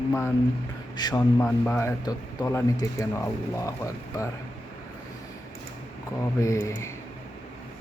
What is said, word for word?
মান সম্মান বা এত তলানিতে কেন? আল্লাহু আকবার। কবে